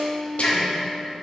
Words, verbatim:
(no speech)